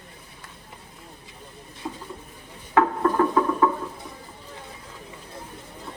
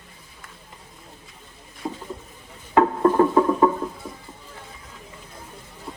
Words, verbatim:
(no speech)